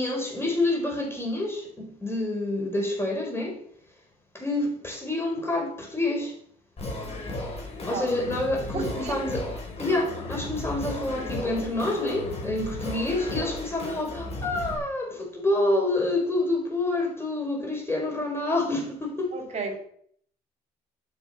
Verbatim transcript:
Eles, mesmo nas barraquinhas de, das feiras, né, que percebiam um bocado de português. Ou seja, nós começámos a, yeah, nós começámos a falar tipo, entre nós, né, em português, e eles começavam a falar ah, futebol, Clube do Porto, Cristiano Ronaldo. Ok.